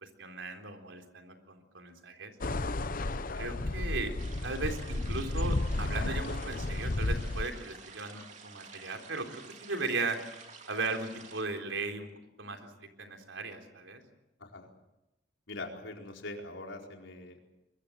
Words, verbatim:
cuestionando o molestando con con mensajes. Creo que tal vez incluso hablando ya un poco en serio, tal vez puede que lo esté llevando un poco más allá, pero creo que sí debería haber algún tipo de ley un poquito más estricta en esa área, ¿sabes? Ajá. Mira, a ver, no sé, ahora se me